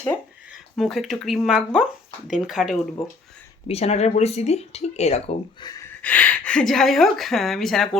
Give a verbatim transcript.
মুখে একটু ক্রিম মাখবো, দেন খাটে উঠবো। বিছানাটার পরিস্থিতি ঠিক এরকম। যাই হোক, বিছানা